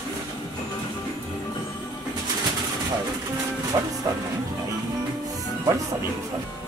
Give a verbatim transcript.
はい、バリスタね。はい、バリスタでいいですかね。